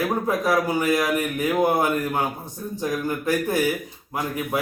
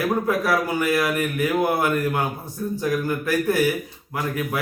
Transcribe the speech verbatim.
Bible ప్రకారం ఉన్నాయా అని లేవా అనేది మనం పరిశీలించగలిగినట్టయితే మనకి